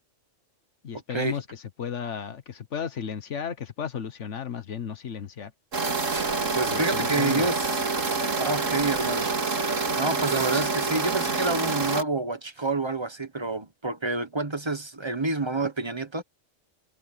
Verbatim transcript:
Y Ok. esperemos que se pueda, que se pueda silenciar, que se pueda solucionar, más bien, no silenciar. Pues fíjate que yo... Ok, hermano. No, pues la verdad es que sí, yo pensé que era un nuevo huachicol o algo así, pero porque me cuentas es el mismo, ¿no? De Peña Nieto.